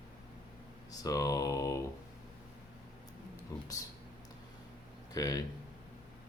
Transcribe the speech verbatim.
So, oops. Okay.